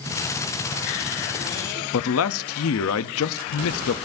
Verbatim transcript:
But last year I just missed a